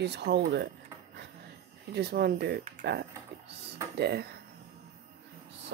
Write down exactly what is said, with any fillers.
just hold it. If you just wondered that it's there.